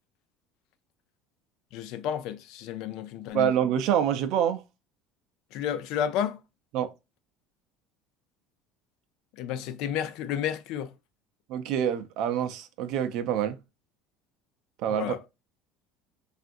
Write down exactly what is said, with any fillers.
Je sais pas en fait si c'est le même nom qu'une Bah, planif. langue chien, moi, j'ai pas, hein. Tu l'as, tu l'as pas? Non. Eh ben c'était Mercure, le Mercure. Ok, ah mince. Ok, ok, pas mal. Pas mal. Voilà. Pas...